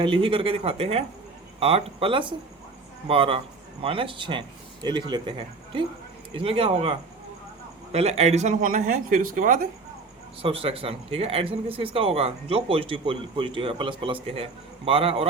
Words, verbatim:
पहले ही करके दिखाते हैं। आठ प्लस बारह माइनस छः, ये लिख लेते हैं। ठीक, इसमें क्या होगा, पहले एडिशन होना है, फिर उसके बाद सब्सट्रैक्शन। ठीक है, एडिशन किस किस का होगा, जो पॉजिटिव पॉजिटिव है, प्लस प्लस के है, बारह और